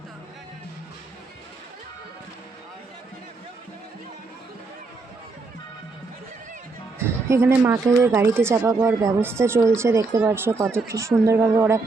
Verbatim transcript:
এখানে মাকে গাড়িতে চাপাবার ব্যবস্থা চলছে, দেখতে পাচ্ছ কতটা সুন্দরভাবে ওরা